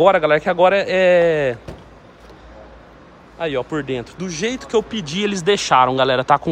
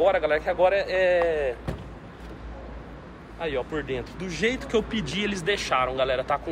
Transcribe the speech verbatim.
Bora, galera, que agora é... Aí, ó, por dentro. Do jeito que eu pedi, eles deixaram, galera. Tá com